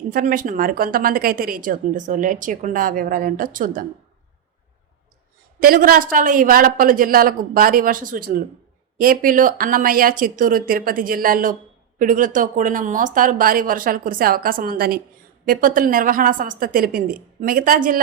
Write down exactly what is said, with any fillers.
Information మరికొంతమందికి అయితే reach అవుతుంది. సో లేట్ చేయకుండా ఆ వివరాలు ఏంటో చూద్దాం. తెలుగు రాష్ట్రాల్లో ఇవాళ పలు జిల్లాలకు భారీ వర్ష సూచనలు. ఏపీలో అన్నమయ్య, చిత్తూరు, తిరుపతి జిల్లాల్లో పిడుగులతో కూడిన మోస్తారు భారీ వర్షాలు కురిసే అవకాశం ఉందని విపత్తుల నిర్వహణ సంస్థ తెలిపింది. మిగతా జిల్లా